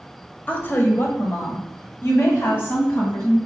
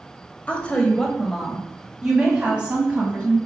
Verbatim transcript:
I'll tell you what, mamma, you may have some comfort in